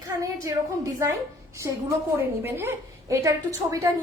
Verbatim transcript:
এখানে যেরকম ডিজাইন সেগুলো করে নেবেন। হ্যাঁ, এটার একটু ছবিটা